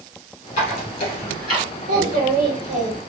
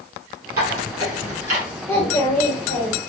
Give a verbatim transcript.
It's dirty tape.